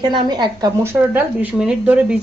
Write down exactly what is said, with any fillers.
এখানে আমি এক কাপ মসুর ডাল বিশ মিনিট ধরে